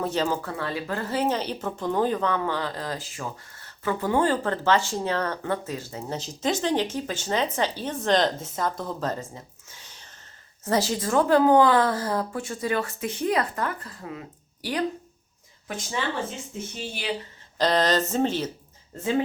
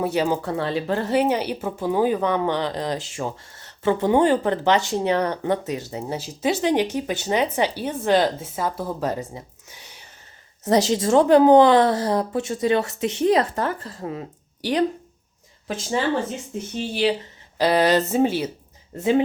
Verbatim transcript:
На моєму каналі Берегиня і пропоную вам що? Пропоную передбачення на тиждень. Значить, тиждень, який почнеться із десятого березня. Значить, зробимо по чотирьох стихіях, так? І почнемо зі стихії е, землі. Земля